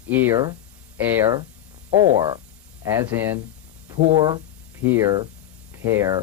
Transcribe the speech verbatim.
ear, air, or, as in poor, peer, pair,